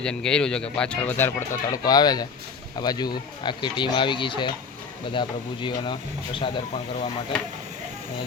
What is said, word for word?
આયોજન કર્યું છે કે પાછળ વધારે પડતો તડકો આવે છે. આ બાજુ આખી ટીમ આવી ગઈ છે બધા પ્રભુજીઓનો પ્રસાદ અર્પણ કરવા માટે.